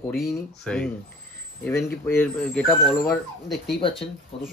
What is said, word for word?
করিনি। ইভেন কি এর গেটআপ অল ওভার দেখতেই পাচ্ছেন কত